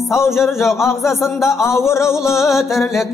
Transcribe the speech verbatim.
Sağ jır жоқ ағзасында ауыраулы тірлік.